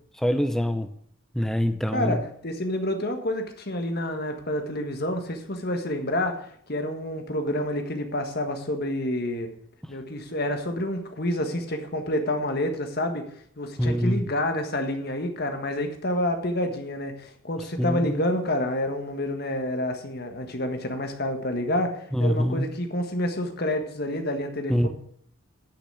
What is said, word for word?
Só ilusão, né? Então, Cara, você me lembrou até uma coisa que tinha ali na, na época da televisão, não sei se você vai se lembrar, que era um programa ali que ele passava sobre, meio que isso, era sobre um quiz assim, você tinha que completar uma letra, sabe? E você tinha que sim, ligar nessa linha aí, cara, mas aí que tava a pegadinha, né? Quando você tava sim, ligando, cara, era um número, né, era assim, antigamente era mais caro para ligar, era uma coisa uhum, que consumia seus créditos ali da linha telefônica. sim.